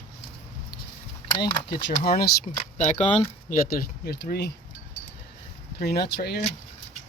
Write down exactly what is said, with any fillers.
Okay, get your harness back on. You got the, your three, three nuts right here.